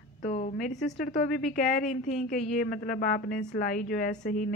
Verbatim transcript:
तो मेरी सिस्टर तो अभी भी कह रही थी कि ये मतलब आपने सिलाई जो है सही